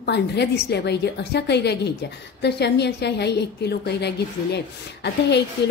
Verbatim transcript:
पांढऱ्या दिसल्या पाहिजे अशा कैऱ्या घ्यायच्या. तशा मी अशा ह्या एक किलो कैऱ्या घेतलेल्या आहेत. आता ह्या एक किलो